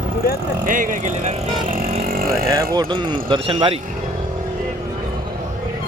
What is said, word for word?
ह्या बोटून दर्शन भारी